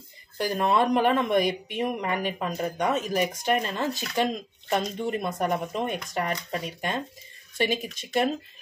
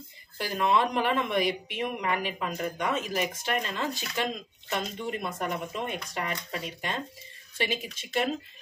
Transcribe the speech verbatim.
So இது நார்மலாக நம்ம எப்பயும் மேரினேட் பண்ணுறது தான். இதில் எக்ஸ்ட்ரா என்னென்னா சிக்கன் தந்தூரி மசாலா மட்டும் எக்ஸ்ட்ரா ஆட் பண்ணியிருக்கேன். ஸோ இன்றைக்கி சிக்கன்